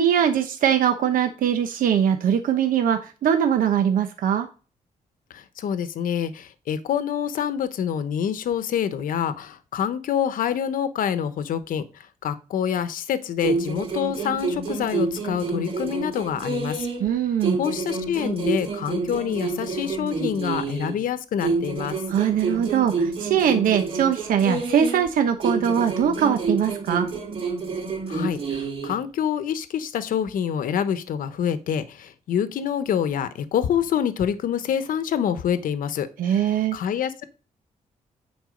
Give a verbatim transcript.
国や自治体が行っている支援や取り組みにはどんなものがありますか？そうですね。エコ農産物の認証制度や環境配慮農家への補助金、学校や施設で地元産食材を使う取り組みなどがあります。うん。こうした支援で環境に優しい商品が選びやすくなっています。ああ、なるほど。支援で消費者や生産者の行動はどう変わっていますか？はい。環境を意識した商品を選ぶ人が増えて、有機農業やエコ包装に取り組む生産者も増えています。へえ。買いやすい